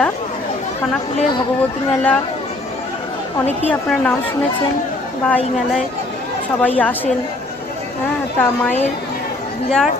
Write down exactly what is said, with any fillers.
খানাকুলের ভগবতী মেলা অনেকেই আপনারা নাম শুনেছেন বা এই মেলায় সবাই আসেন। হ্যাঁ, তা মায়ের বিরাট